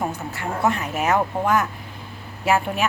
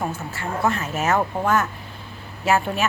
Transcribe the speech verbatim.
สองสามครั้งก็หายแล้วเพราะว่ายาตัวนี้